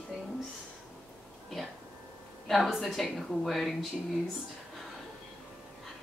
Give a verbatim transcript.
things. Yeah, that was the technical wording she used.